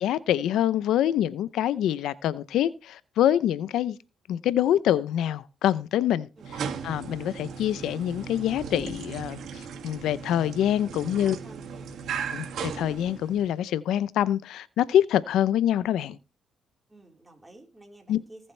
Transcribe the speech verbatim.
giá trị hơn với những cái gì là cần thiết, với những cái cái đối tượng nào cần tới mình. Ờ, mình có thể chia sẻ những cái giá trị, ờ, ừm, về thời gian cũng như ừm, về thời gian cũng như là cái sự quan tâm nó thiết thực hơn với nhau đó bạn. Ừm, đồng ý. Hôm nay nghe bạn Ừm. chia sẻ